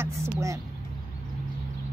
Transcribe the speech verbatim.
swim.